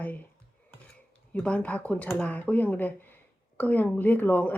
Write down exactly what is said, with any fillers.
อยู่บ้านพักคนชราก็ยังได้ก็ยังเรียกร้อง